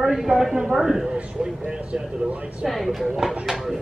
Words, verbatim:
You got converted. Swing pass out to the right side of the